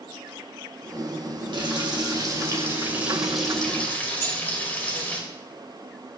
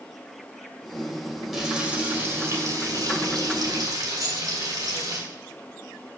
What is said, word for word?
(no speech)